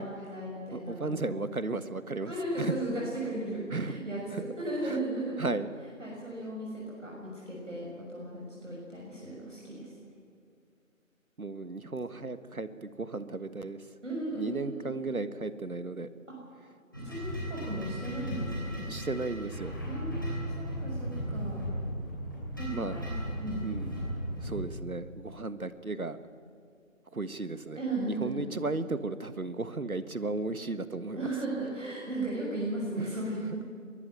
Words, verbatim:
おばんざいもわかりますわかります。出してくれるやつはい、はい、そういうお店とか見つけてお友達と行ったりするの好きですね。もう日本早く帰ってご飯食べたいです。にねんかんぐらい帰ってないので。あ、普通に帰国もしてないんですか？してないんですよ。まあ、うん、そうですね。ご飯だけが恋しいですね。日本の一番いいところ、多分ご飯が一番美味しいだと思います。なんかよく言いますね、そういう